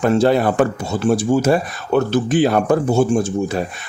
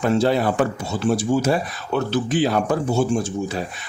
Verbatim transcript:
पंजा यहाँ पर बहुत मजबूत है और दुग्गी यहाँ पर बहुत मजबूत है।